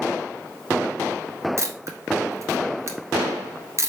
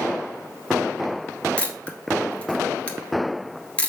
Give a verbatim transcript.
(no speech)